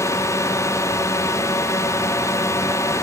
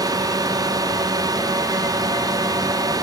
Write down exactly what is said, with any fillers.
(no speech)